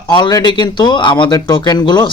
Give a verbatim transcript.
already কিন্তু আমাদের টোকেনগুলো